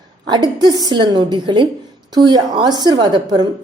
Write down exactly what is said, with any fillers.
அடுத்த சில நொடிகளில் தூய ஆசீர்வாத பெறும்